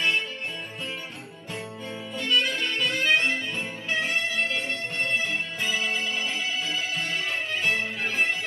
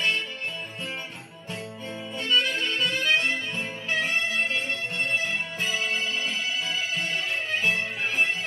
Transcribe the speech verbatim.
(no speech)